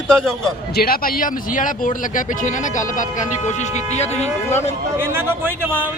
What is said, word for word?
ਕੀਤਾ ਜਾਊਗਾ। ਜਿਹੜਾ ਭਾਈ ਆ ਮਸੀਹ ਵਾਲਾ ਬੋਰਡ ਲੱਗਾ ਪਿੱਛੇ ਇਹਨਾਂ ਨਾਲ ਗੱਲਬਾਤ ਕਰਨ ਦੀ ਕੋਸ਼ਿਸ਼ ਕੀਤੀ ਆ ਤੁਸੀਂ? ਇਹਨਾਂ ਤੋਂ ਕੋਈ ਜਵਾਬ